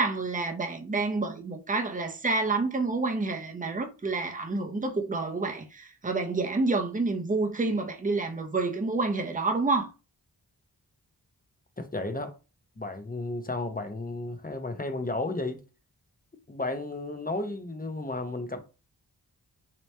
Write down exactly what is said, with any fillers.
rằng là bạn đang bị một cái, gọi là, xa lánh cái mối quan hệ mà rất là ảnh hưởng tới cuộc đời của bạn, và bạn giảm dần cái niềm vui khi mà bạn đi làm là vì cái mối quan hệ đó, đúng hông? Chắc vậy đó. Bạn sao mà bạn hay bạn hay bạn giỏi vậy? Bạn nói mà mình cặp